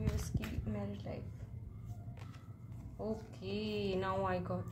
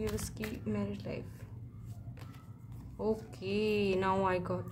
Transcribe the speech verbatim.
Risky marriage life. Okay, now I got